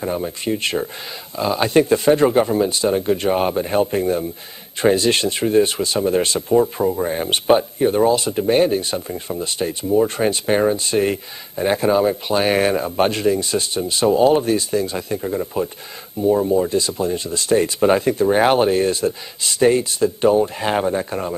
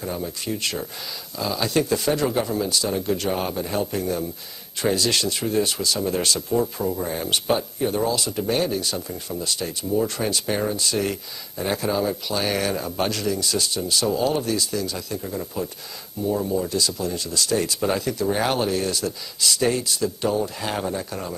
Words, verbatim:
economic future. Uh, I think the federal government's done a good job at helping them transition through this with some of their support programs, but you know, they're also demanding something from the states, more transparency, an economic plan, a budgeting system. So all of these things I think are going to put more and more discipline into the states. But I think the reality is that states that don't have an economic